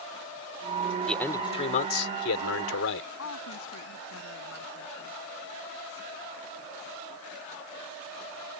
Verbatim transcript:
At the end of three months, he had learned to write. All things great have better of my country.